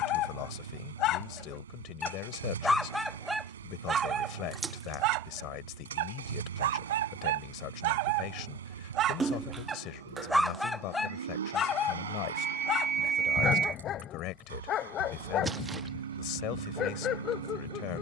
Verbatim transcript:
to philosophy will still continue their researches, because they reflect that, besides the immediate pleasure attending such an occupation, philosophical decisions are nothing but the reflections of common life, methodized and corrected, before the self-effacement of the return